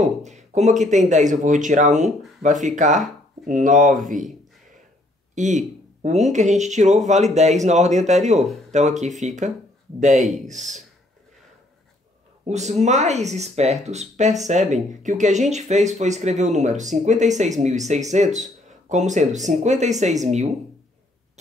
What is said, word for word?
Como aqui tem dez, eu vou retirar um, vai ficar nove. E o um que a gente tirou vale dez na ordem anterior. Então aqui fica dez. Os mais espertos percebem que o que a gente fez foi escrever o número cinquenta e seis mil e seiscentos como sendo cinquenta e seis mil